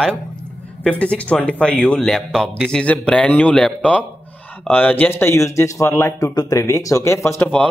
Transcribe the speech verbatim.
fifty-six twenty-five U laptop. This is a brand new laptop. Uh, just I use this for like two to three weeks. Okay, first of all,